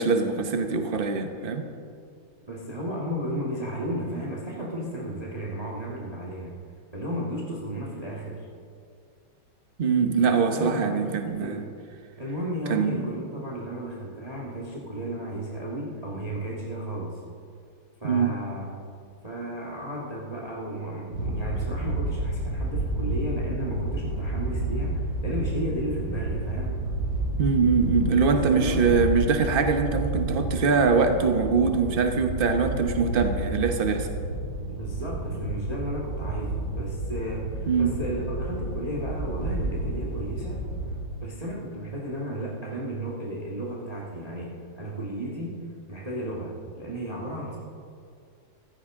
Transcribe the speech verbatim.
لازمه فاسيلتي اخرى، فاهم. بس هو هم هم بيزعلونا فاهم، بس احنا طول السنه بنذاكر يا جماعه وبنعمل اللي علينا، فاللي هو ما تجوش تظلمونا في الاخر. مم، لا هو صراحه يعني كان المهم يعني كان الكليه طبعا اللي انا دخلتها ما كانتش الكليه اللي انا عايزها قوي، او هي ما كانتش هي خالص. ف مم، فعدت بقى وم... يعني بصراحه ما كنتش احسن حد في الكليه، لان ما كنتش متحمس ليها، لان مش هي دي اللي في دماغي فاهم. مم، مم، مم. اللي هو انت مش مش داخل حاجه اللي انت ممكن تحط فيها وقت ومجهود ومش عارف ايه وبتاع، اللي هو انت مش مهتم يعني اللي يحصل يحصل. بالظبط، فمش ده اللي انا كنت عايزه. بس بس مم، لما دخلت الكليه بقى والله أنا لقيت ان هي كويسه، بس انا كنت محتاج ان انا لا انمي اللغه اللغة بتاعتي يعني. انا كليتي محتاجه لغه، لان هي عباره عن